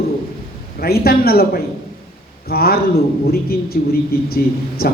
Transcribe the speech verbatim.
రైతన్నలపై కార్లు ఉరికించి ఉరికించి